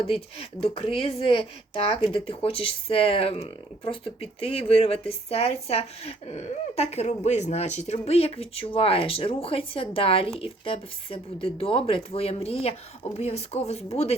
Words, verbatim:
до кризи, так, де ти хочеш все просто піти, вирвати з серця, так і роби, значить. Роби, як відчуваєш, рухайся далі, і в тебе все буде добре, твоя мрія обов'язково збудеться.